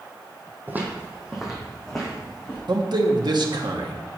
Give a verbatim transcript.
Something of this kind